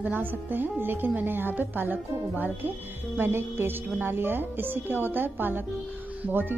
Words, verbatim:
बना सकते हैं, लेकिन मैंने यहाँ पे पालक को उबाल के मैंने एक पेस्ट बना लिया है। इससे क्या होता है, पालक बहुत ही